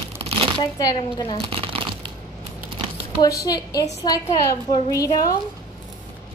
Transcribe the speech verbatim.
Just like that, I'm gonna squish it. It's like a burrito.